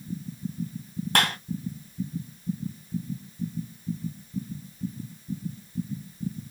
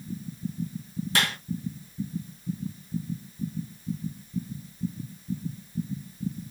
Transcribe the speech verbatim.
(no speech)